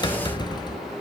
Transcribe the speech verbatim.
(no speech)